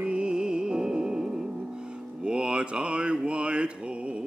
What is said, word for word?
我在外头